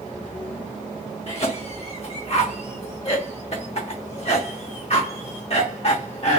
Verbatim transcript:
(no speech)